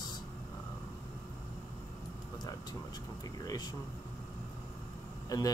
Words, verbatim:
this um, without too much configuration. And then